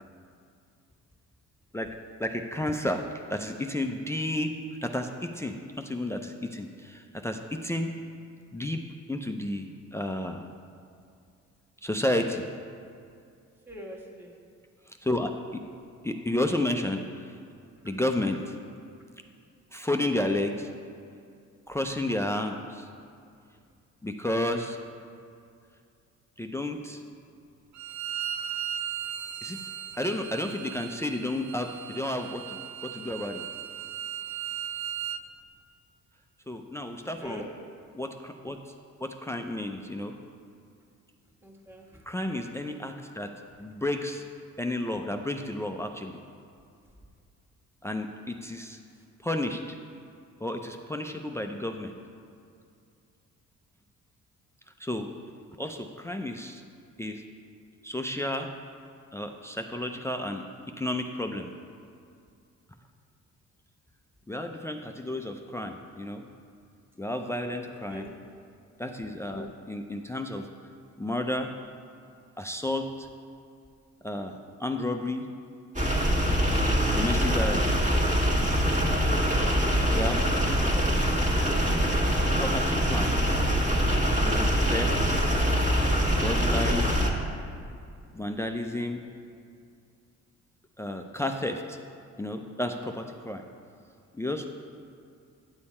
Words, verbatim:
like like a cancer that is eating deep, that has eaten, not even that is eating, that has eaten deep into the uh, society. Seriously. So uh, you, you also mentioned the government folding their legs, crossing their arms because they don't. Is it? I don't know. I don't think they can say they don't have. They don't have what to, what to do about it. So now we'll start from what what what crime means. You know, okay. Crime is any act that breaks any law, that breaks the law actually, and it is punished or it is punishable by the government. So also crime is is social, uh, psychological, and economic problem. We have different categories of crime. You know, we have violent crime, that is uh, in in terms of murder, assault, uh, armed robbery, domestic violence. Yeah. Property crime, theft, burglary, vandalism, uh, car theft. You know, that's property crime. We also